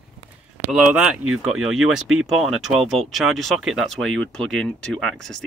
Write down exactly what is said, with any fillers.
Below that you've got your U S B port and a twelve volt charger socket. That's where you would plug in to access the